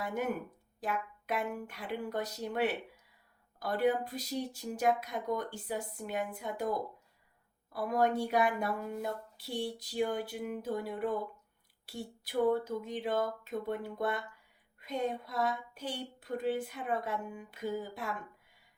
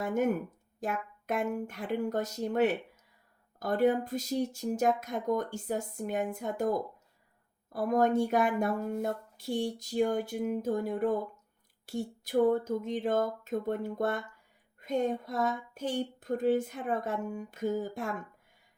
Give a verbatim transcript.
와는 약간 다른 것임을 어렴풋이 짐작하고 있었으면서도 어머니가 넉넉히 쥐어준 돈으로 기초 독일어 교본과 회화 테이프를 사러 간 그 밤